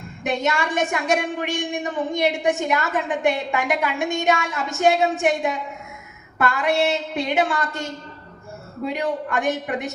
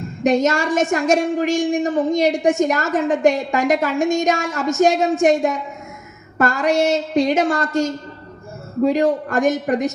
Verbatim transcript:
നെയ്യാറിലെ ശങ്കരൻകുഴിയിൽ നിന്ന് മുങ്ങിയെടുത്ത ശിലാഖണ്ഡത്തെ തന്റെ കണ്ണുനീരാൽ അഭിഷേകം ചെയ്ത് പാറയെ പീഠമാക്കി ഗുരു അതിൽ പ്രതിഷ്ഠ